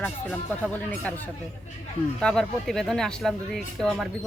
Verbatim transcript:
রাখছিলাম, কথা বলিনি কারোর সাথে। তো আবার প্রতিবেদনে আসলাম, যদি কেউ আমার